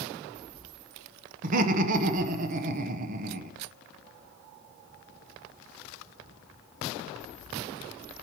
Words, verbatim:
(no speech)